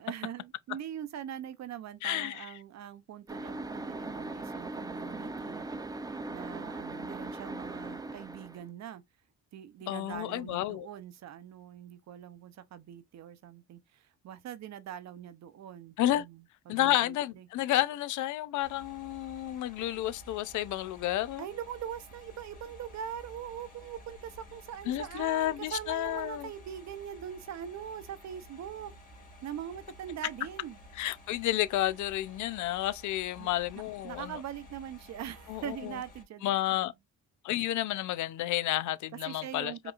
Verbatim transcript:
Hindi yung sa nanay ko naman parang ang ang punto niya pumunta dito is yung community na meron siyang mga kaibigan na di Oh, ay dinadalaw niya wow. doon sa ano, hindi ko alam kung sa Cavite or something, basta dinadalaw niya doon, Hala, hmm, 'pag may naka nag birthday. nag-aano na siya yung parang nagluluwas-luwas sa ibang lugar? Ay lumuluwas ng iba-ibang lugar, oo, pumupunta sa kung Hala, saan-saan grabe kasama yung mga siya. kaibigan niya dun sa ano, sa Facebook, na mga matatanda din. Uy, delikado rin 'yan, ah, kasi Hmm, malay na mo ano nakakabalik naman siya, Oo, hinahatid siya ma doon. ay yun naman ang maganda hinahatid Kasi naman siya pala yung siya.